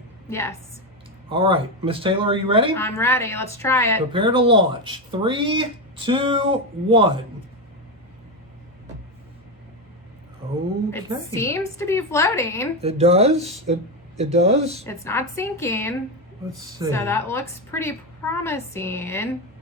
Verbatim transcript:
Yes. All right, Miss Taylor, are you ready? I'm ready. Let's try it. Prepare to launch. Three, two, one. Okay. It seems to be floating. It does. It it does. It's not sinking. Let's see. So that looks pretty promising.